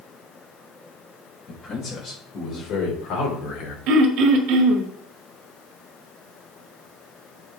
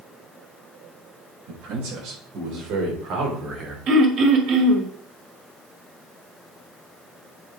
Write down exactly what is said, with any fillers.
The princess, who was very proud of her hair.